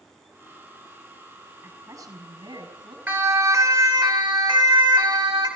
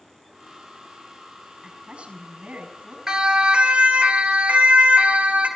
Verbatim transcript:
A question very cool.